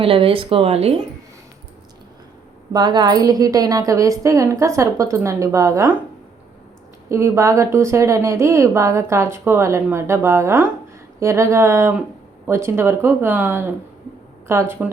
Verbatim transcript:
ఇలా వేసుకోవాలి. బాగా ఆయిల్ హీట్ అయినాక వేస్తే కనుక సరిపోతుందండి. బాగా ఇవి బాగా టూ సైడ్ అనేది బాగా కాల్చుకోవాలన్నమాట. బాగా ఎర్రగా వచ్చేంత వరకు కాల్చుకుంటే